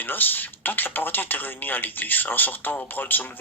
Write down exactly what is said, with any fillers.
Toute la partie était réunie à l'église. En sortant, on prend le